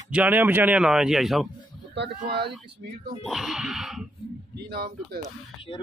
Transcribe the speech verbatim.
जानिया पछाणिया नाम है जी आज साहब। कुत्ता कित्थों आया जी? कश्मीर तो। की नाम कुत्ते दा?